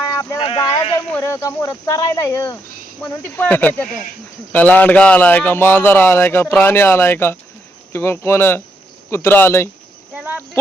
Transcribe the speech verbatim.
आपल्याला जायचंय मोर का मोर चरायला ये म्हणून ती पळत येते. का लांडगा आलाय का मांजर आलाय का प्राणी आलाय का किंवा कोण कुत्रा आलाय त्याला